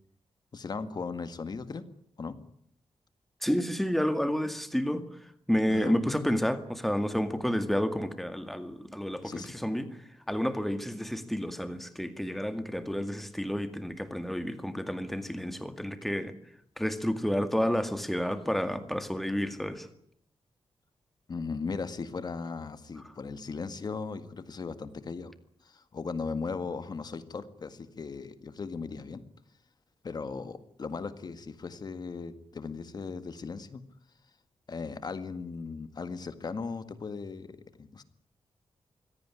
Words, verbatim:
Fusionaban con el sonido, creo, ¿o no? Sí, sí, sí, algo, algo de ese estilo. Me, me puse a pensar, o sea, no sé, un poco desviado como que al, al- a lo del Sí, apocalipsis sí. zombie, algún apocalipsis de ese estilo, ¿sabes? Que, que llegaran criaturas de ese estilo y tener que aprender a vivir completamente en silencio o tener que reestructurar toda la sociedad para, para sobrevivir, ¿sabes? Mm, Mira, si fuera así, por el silencio, yo creo que soy bastante callado. O cuando me muevo no soy torpe, así que yo creo que me iría bien. Pero lo malo es que si fuese, dependiese del silencio, eh, alguien, alguien cercano te puede,